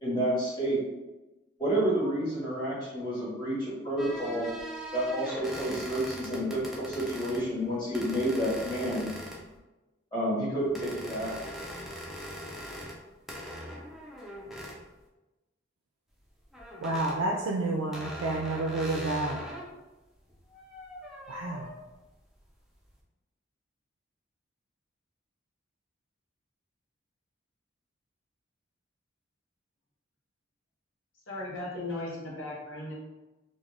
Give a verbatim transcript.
in that state. Whatever the reason or action was a breach of protocol that also placed Xerxes in a difficult situation once he had made that command. Um, he couldn't take it back. Wow, that's a new one. Okay, I never heard of that. Wow. Sorry about the noise in the background.